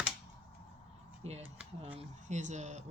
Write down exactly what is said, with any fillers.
Yeah, um, here's a